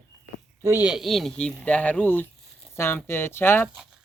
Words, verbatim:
توی این هفده روز سمت چپ